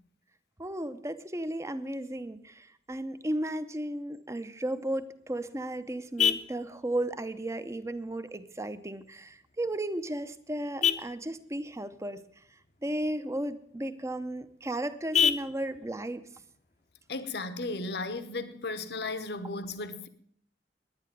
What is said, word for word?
Oh, that's really amazing. And imagine a robot personalities make the whole idea even more exciting. They wouldn't just uh, uh, just be helpers. They would become characters in our lives. Exactly. Life with personalized robots would